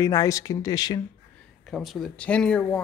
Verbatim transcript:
Nice condition. Comes with a ten year warranty.